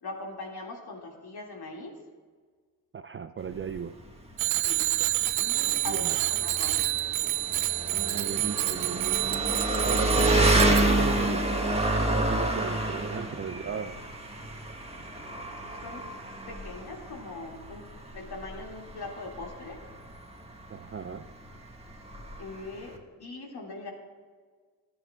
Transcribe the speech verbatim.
¿Lo acompañamos con tortillas de maíz? Ajá, por allá iba. Ah, son pequeñas, como el tamaño de un plato de postre. Ajá. Eh, y son delgadas.